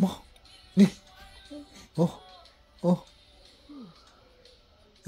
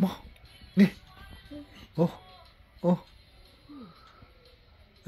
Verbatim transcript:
뭐? 네. 어, 어.